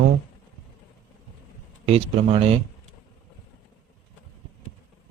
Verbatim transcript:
એ જ પ્રમાણે